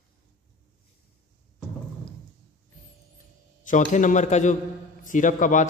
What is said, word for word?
चौथे नंबर का जो सिरप का बात